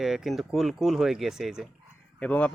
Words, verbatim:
কিন্তু কুল কুল হয়ে গিয়েছে এই যে। এবং